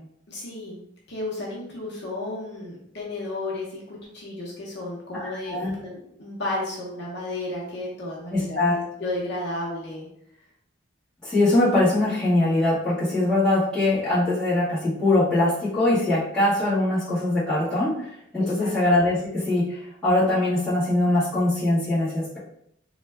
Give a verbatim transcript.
Sí, que usan incluso, mm, tenedores y cuchillos que son como de Ajá, un un balso, una madera que de todas maneras es exacto. biodegradable. Sí, eso me parece una genialidad, porque sí es verdad que antes era casi puro plástico y si acaso algunas cosas de cartón. Entonces se Exacto. agradece que sí, ahora también están haciendo más conciencia en ese aspecto.